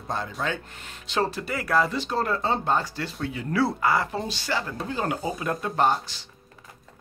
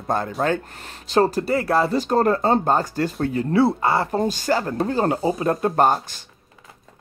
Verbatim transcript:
about it, right? So today, guys, let's go to unbox this for your new iPhone seven. We're going to open up the box.